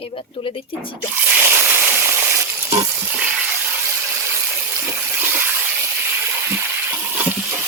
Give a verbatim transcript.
এবার তুলে দিচ্ছি চিকেন।